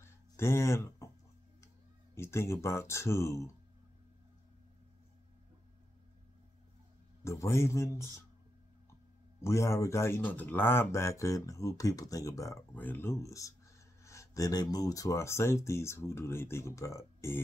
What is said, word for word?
Then you think about, too, the Ravens. We already got, you know, the linebacker, who people think about, Ray Lewis. Then they move to our safeties. Who do they think about? Ed